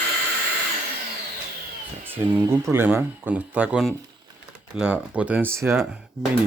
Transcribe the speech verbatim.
sin ningún problema cuando está con la potencia mínima.